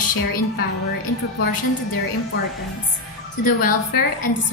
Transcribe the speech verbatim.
share in power in proportion to their importance to the welfare and the